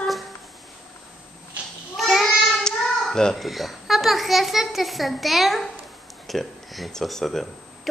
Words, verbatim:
כן. לא, תודה. אבא, אחרי זה תסדר? כן, אני רוצה לסדר.